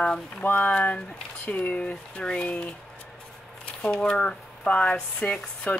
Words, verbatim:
Um, one, two, three, four, five, six. So